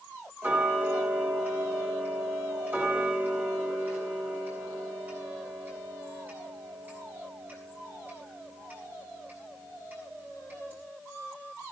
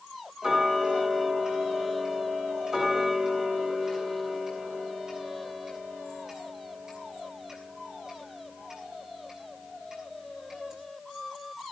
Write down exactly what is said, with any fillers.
(no speech)